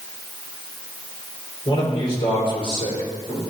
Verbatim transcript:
One of Newsdog's would say,